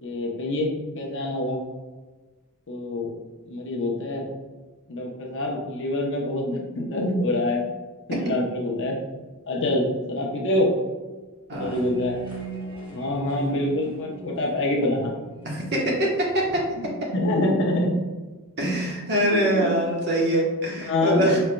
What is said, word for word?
कि भाई ये कैसा हुआ। तो मरीज बोलता है, डॉक्टर साहब लीवर में बहुत दर्द हो रहा है। डॉक्टर बोलता है, अच्छा शराब पीते हो? मरीज बोलता है, हाँ हाँ बिल्कुल, पर छोटा पैग ही बना। अरे यार सही है हाँ। मतलब